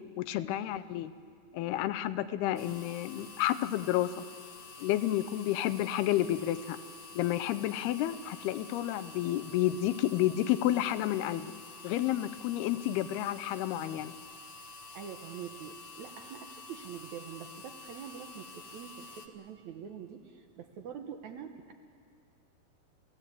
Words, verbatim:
وتشجعيه عليه. آآ أنا حابة كده إن حتى في الدراسة لازم يكون بيحب الحاجة اللي بيدرسها، لمّا يحب الحاجة هتلاقيه طالع بي بيدّيكِ بيدّيكِ كل حاجة من قلبه، غير لمّا تكوني أنتِ جابراه على حاجة معيّنة. أيوه فاهماكِ. لأ إحنا أكيد مش هنجبرهم، بس بس خلّينا نقول لك متفقين في الحتّة إن إحنا مش هنجبرهم دي، بس برضه أنا